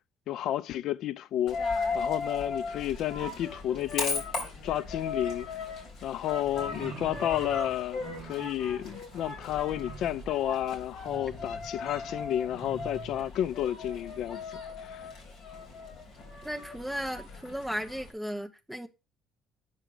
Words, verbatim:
有好几个地图，然后呢，你可以在那些地图那边抓精灵，然后你抓到了可以让它为你战斗啊，然后打其他精灵，然后再抓更多的精灵这样子。那除了除了玩这个，那你